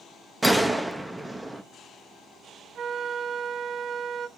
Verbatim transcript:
(no speech)